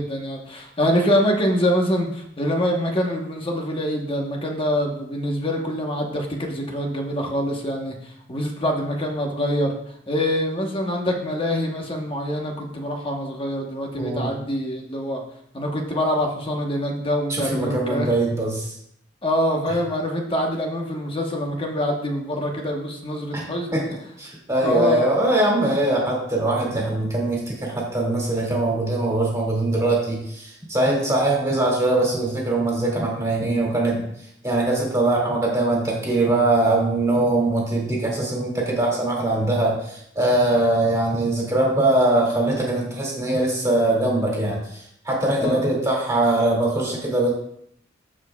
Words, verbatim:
يعني يعني في اماكن زي مثلا لما المكان اللي بنصلي فيه العيد ده، المكان ده بالنسبه لي كل ما اعدي افتكر ذكريات جميله خالص يعني، وبالذات بعد المكان ما اتغير. إيه مثلا عندك ملاهي مثلا معينه كنت بروحها وانا صغير، دلوقتي اه بتعدي اللي هو انا كنت بلعب على الحصان اللي هناك ده ومش تشوف عارف المكان من ايه. بعيد بس. اه فاهم، عارف انت عادل امام في المسلسل لما كان بيعدي من بره كده يبص نظره حزن. ايوه ايوه اه. آه يا عم، ايه حتى الواحد يعني كان يفتكر حتى الناس اللي كانوا موجودين ومبقوش موجودين دلوقتي. صحيح صحيح بيزعل شوية، بس بيفتكر هما ازاي كانوا حنينين. وكانت يعني ناس اللي الله يرحمها كانت دايما تحكي لي بقى عن النوم وتديك احساس ان انت كده احسن واحد عندها. آه يعني ذكريات بقى خلتك انك تحس ان هي لسه جنبك يعني. حتى ريحة الأكل اه بتاعها لما تخش كده